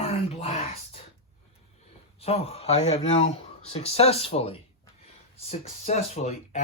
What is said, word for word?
Iron Blast. So I have now successfully, successfully